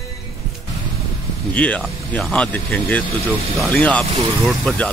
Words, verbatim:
ये आप यहाँ देखेंगे तो जो गाड़ियाँ आपको रोड पर जाती